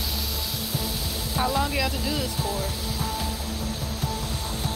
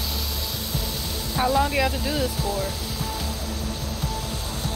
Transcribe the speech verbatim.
How long do you have to do this for?